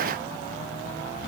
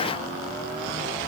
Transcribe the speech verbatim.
(no speech)